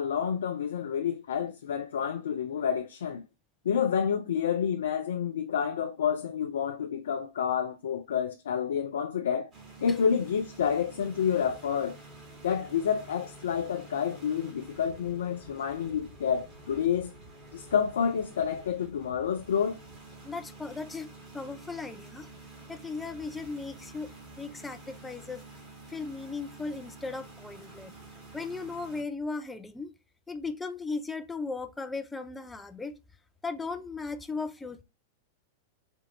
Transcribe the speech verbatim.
long-term vision really helps when trying to remove addiction. You know, when you clearly imagine the kind of person you want to become, calm, focused, healthy, and confident, it really gives direction to your effort. That vision acts like a guide during difficult moments, reminding you that today's discomfort is connected to tomorrow's growth. That's po- that's a powerful idea. A clear vision makes you make sacrifices feel meaningful instead of pointless. When you know where you are heading, it becomes easier to walk away from the habits that don't match your future.